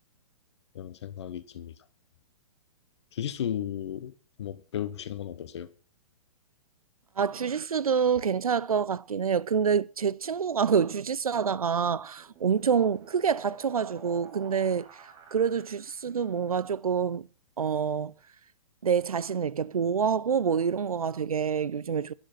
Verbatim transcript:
이런 생각이 듭니다. 주짓수 뭐 배워보시는 건 어떠세요? 아, 주짓수도 괜찮을 것 같긴 해요. 근데 제 친구가 그 주짓수 하다가 엄청 크게 다쳐가지고, 근데 그래도 주짓수도 뭔가 조금, 어, 내 자신을 이렇게 보호하고 뭐 이런 거가 되게 요즘에 좋